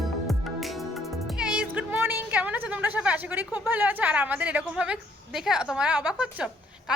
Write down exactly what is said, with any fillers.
Good morning, কেমন আছো তোমরা সবাই? আশা করি খুব ভালো আছো। আর আমাদের এরকম ভাবে দেখে তোমরা অবাক হচ্ছ।